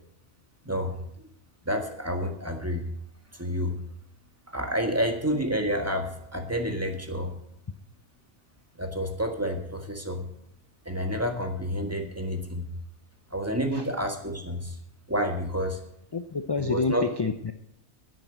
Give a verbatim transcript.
No, that's I won't agree to you. I, I told you earlier I've attended a lecture that was taught by a professor and I never comprehended anything. I was unable to ask questions. Why? Because Just it because you was didn't pick not it.